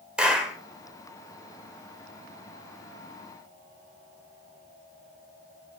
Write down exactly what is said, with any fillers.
(no speech)